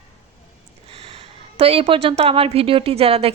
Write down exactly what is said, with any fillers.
তো এই পর্যন্ত আমার ভিডিওটি যারা